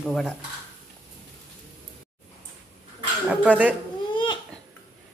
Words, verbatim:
വട. അപ്പോൾ അത്